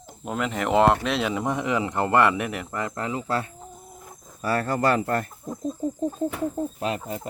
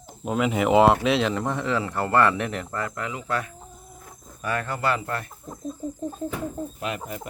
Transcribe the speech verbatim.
โมเมนต์ให้ออกเนี่ยอย่ามาเอื้อนเข้าบ้านเนี่ยเนี่ยไปไปลูกไปไปเข้าบ้านไปกุ๊กกุ๊กกุ๊กกุ๊กกุ๊กไปไปไป